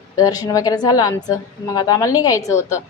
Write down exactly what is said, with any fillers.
दर्शन वगैरे झालं आमचं. मग आता आम्हाला निघायचं होतं.